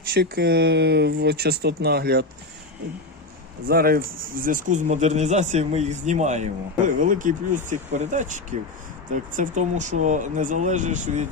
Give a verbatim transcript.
Чик в частотнагляд. Зараз в зв'язку з модернізацією ми їх знімаємо. Великий плюс цих передатчиків так це в тому, що не залежиш від